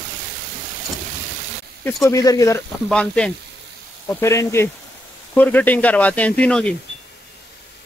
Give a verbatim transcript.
इसको भी इधर किधर बांधते हैं और फिर इनकी खुर कटिंग करवाते हैं तीनों की।